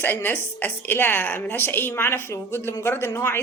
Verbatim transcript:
بيسأل الناس أسئلة ملهاش أي معنى في الوجود لمجرد إن هو عايز